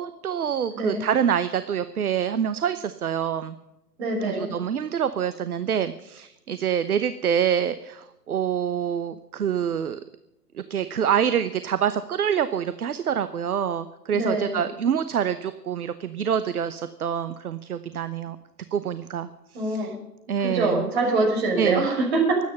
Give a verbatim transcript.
어 또 그 네. 다른 아이가 또 옆에 한 명 서 있었어요. 그래 가지고 네네. 너무 힘들어 보였었는데 이제 내릴 때 어 그 이렇게 그 아이를 이렇게 잡아서 끌으려고 이렇게 하시더라고요. 그래서 제가 네. 유모차를 쪼끔 이렇게 밀어 드렸었던 그런 기억이 나네요 듣고 보니까. 어 예. 그죠. 잘 도와주시는데요. 네.